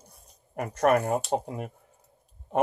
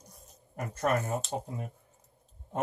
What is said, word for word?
I'm trying out something new.